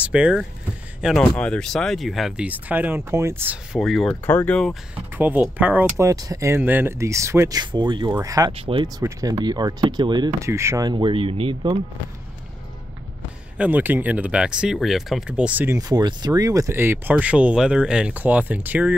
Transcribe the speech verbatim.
spare. And on either side you have these tie down points for your cargo, twelve volt power outlet, and then the switch for your hatch lights, which can be articulated to shine where you need them. And looking into the back seat, where you have comfortable seating for three with a partial leather and cloth interior.